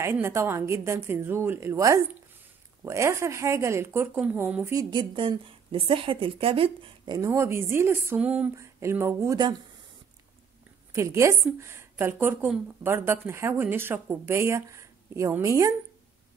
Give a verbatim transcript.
بيساعدنا طبعا جدا في نزول الوزن. واخر حاجة للكركم، هو مفيد جدا لصحة الكبد لان هو بيزيل السموم الموجودة في الجسم. فالكركم برضك نحاول نشرب كوباية يوميا.